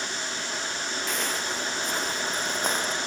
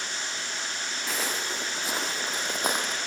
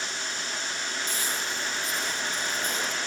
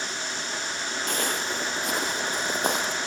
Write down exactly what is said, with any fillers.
(no speech)